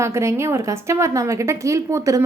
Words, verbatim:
பார்க்குறீங்க. ஒரு கஸ்டமர் நம்மக்கிட்ட கீழ்ப்பூ திரும்ப